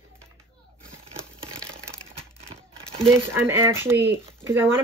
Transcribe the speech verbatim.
This I'm actually, because I want to